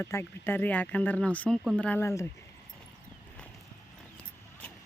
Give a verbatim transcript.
ಹಾಕಿಬಿಟ್ಟಾರ್ರಿ, ಯಾಕಂದ್ರೆ ನಾವು ಸುಮ್ ಕುಂದ್ರಲ್ಲಲ್ರಿ.